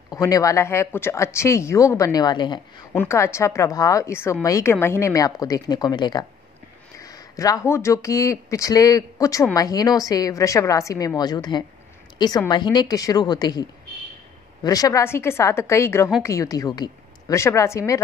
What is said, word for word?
होने वाला है, कुछ अच्छे योग बनने वाले हैं, उनका अच्छा प्रभाव इस मई के महीने में आपको देखने को मिलेगा। राहु जो कि पिछले कुछ महीनों से वृषभ राशि में मौजूद हैं, इस महीने के शुरू होते ही वृषभ राशि के साथ कई ग्रहों की युति होगी। वृषभ राशि में